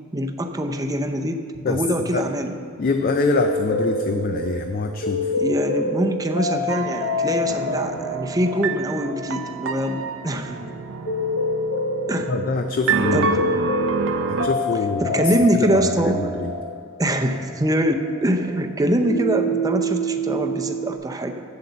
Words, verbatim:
من أكبر مشجعي ريال مدريد، وهو بس ده وكيل بقى أعماله. يبقى هيلعب في مدريد في يوم من الأيام وهتشوف. يعني ممكن مثلا فعلا يعني تلاقي مثلا بتاع يعني فيجو من أول وجديد اللي هو آه، ده هتشوفه طب هتشوفه طب كلمني كده يا مع اسطى. ريال مدريد. يا ريت. كلمني كده، طب انت شفت الشوط الاول بالذات اكتر حاجه